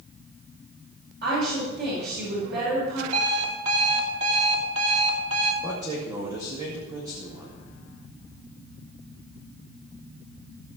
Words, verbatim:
I should think she would better punish... But take notice, it ain't a Princeton one.